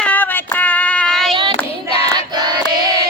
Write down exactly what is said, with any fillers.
આવતા નિંદા કરે